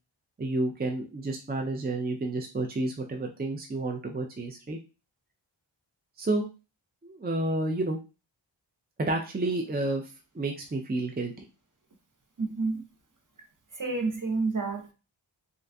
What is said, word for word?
You can just manage and you can just purchase whatever things you want to purchase, right? So uh, you know it actually uh, f- makes me feel guilty. Mhm. Same, same, Zach.